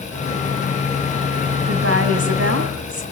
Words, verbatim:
Goodbye, Isabel.